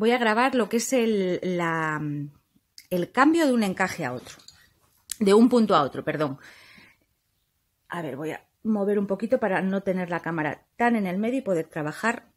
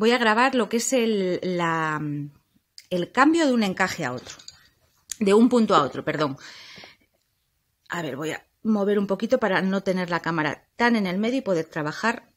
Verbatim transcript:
voy a grabar lo que es el, la, el cambio de un encaje a otro, de un punto a otro, perdón. A ver, voy a mover un poquito para no tener la cámara tan en el medio y poder trabajar